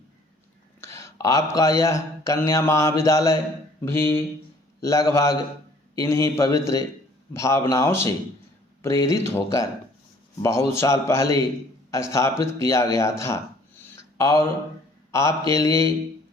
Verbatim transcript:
आपका यह कन्या महाविद्यालय भी लगभग इन्हीं पवित्र भावनाओं से प्रेरित होकर बहुत साल पहले स्थापित किया गया था और आपके लिए